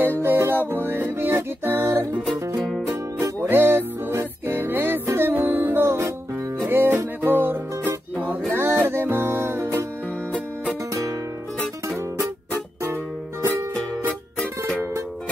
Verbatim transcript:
él te la vuelve a quitar. Por eso es que en este mundo es mejor no hablar de más.